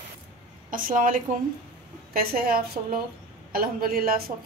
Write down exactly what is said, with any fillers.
अस्सलाम वालेकुम, कैसे हैं आप सब लोग। अल्हम्दुलिल्लाह सब